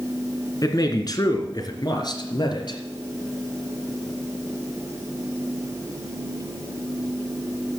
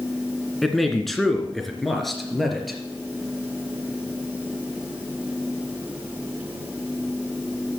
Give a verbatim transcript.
It may be true. If it must, let it.